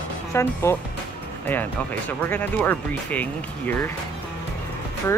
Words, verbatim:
Saan po? Ayan, okay. So, we're gonna do our briefing here.